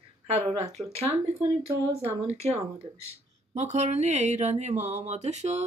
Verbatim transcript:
حرارت رو کم میکنیم تا زمانی که آماده بشه. ماکارونی ایرانی ما آماده شد.